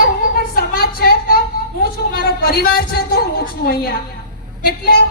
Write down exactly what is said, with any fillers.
હું પણ સમાજ છે તો હું છું, મારો પરિવાર છે તો હું છું અહીંયા. એટલે